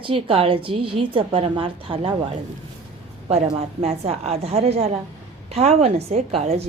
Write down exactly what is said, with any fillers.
ची काळजी हीच परमार्थाला वाळवी, परमात्म्याचा आधार ज्याला ठाव नसे काळजी।